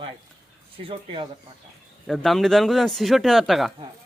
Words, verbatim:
ভাই ছেষট্টি হাজার টাকা। এর দাম নির্ধারণ করেছেন ছেষট্টি হাজার টাকা। হ্যাঁ।